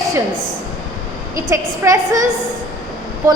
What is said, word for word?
It expresses